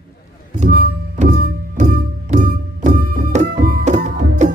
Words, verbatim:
(no speech)